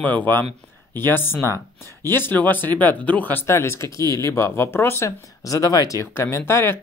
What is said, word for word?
думаю, вам ясна. Если у вас, ребят, вдруг остались какие-либо вопросы, задавайте их в комментариях.